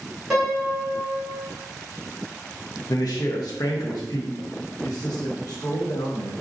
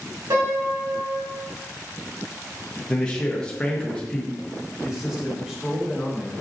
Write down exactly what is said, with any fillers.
Then they shared. A stranger was he. The assistant strode down there.